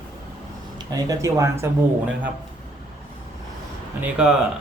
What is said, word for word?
อันนี้ก็ที่วางสบู่นะครับอันนี้ก็